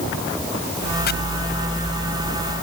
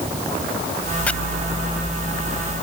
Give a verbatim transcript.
(no speech)